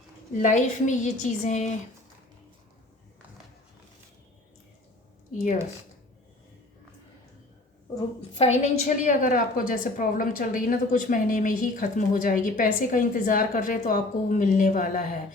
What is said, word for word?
Life में ये चीज़ें यस फाइनेंशियली अगर आपको जैसे प्रॉब्लम चल रही है ना, तो कुछ महीने में ही ख़त्म हो जाएगी। पैसे का इंतज़ार कर रहे हैं तो आपको मिलने वाला है।